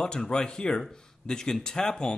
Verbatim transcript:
button right here that you can tap on